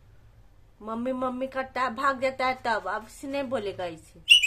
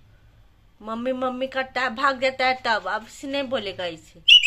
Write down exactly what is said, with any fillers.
Mummy mummy का भाग देता है तब, अब से नहीं बोलेगा इसे।